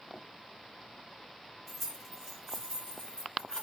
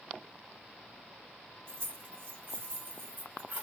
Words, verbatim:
(no speech)